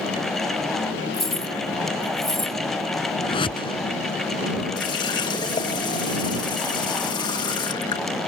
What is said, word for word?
(no speech)